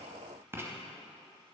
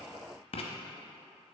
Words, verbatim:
(no speech)